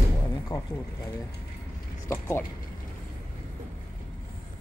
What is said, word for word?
Även kartor är det Stockholm.